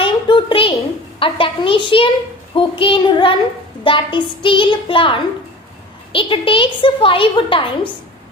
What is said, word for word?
Trying to train a technician who can run that steel plant. It takes five times